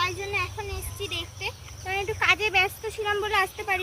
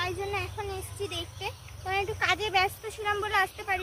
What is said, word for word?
তাই জন্য এখন এসেছি দেখতে, কারণ একটু কাজে ব্যস্ত ছিলাম বলে আসতে পারি।